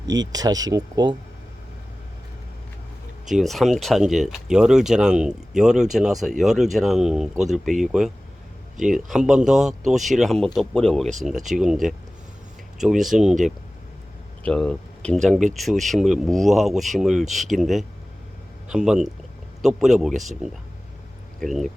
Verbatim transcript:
이 차 신고 지금 삼 차 이제 열흘 지난 열흘 지나서 열흘 지난 꼬들빼기고요. 이제 한 번 더 또 씨를 한 번 또 뿌려 보겠습니다. 지금 이제 조금 있으면 이제 저 김장배추 심을 무하고 심을 시기인데 한번 또 뿌려 보겠습니다. 그러니